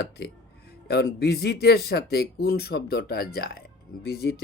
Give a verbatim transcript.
সাথে এখন ভিজিটের সাথে কোন শব্দটা যায়? ভিজিটের